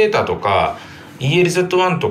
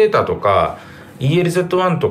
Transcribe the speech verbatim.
データとか イーエルゼットワン と